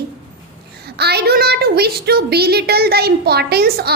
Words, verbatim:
I do not wish to belittle the importance of